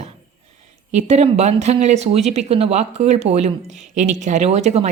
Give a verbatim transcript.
ഇത്തരം ബന്ധങ്ങളെ സൂചിപ്പിക്കുന്ന വാക്കുകൾ പോലും എനിക്ക് അരോചകമായി